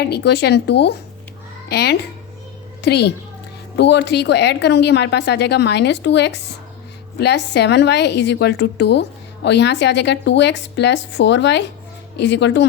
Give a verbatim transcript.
equation two and three, to और three को add करूँगी, हमारे पास आ जाएगा minus two x plus seven Y is equal to to, और यहाँ से आ जाएगा to x plus four Y is equal to